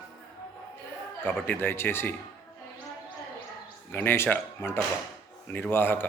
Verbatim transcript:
కాబట్టి దయచేసి గణేష మంటప నిర్వాహక